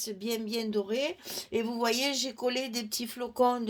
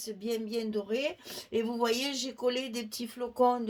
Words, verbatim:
bien bien doré. Et vous voyez, j'ai collé des petits flocons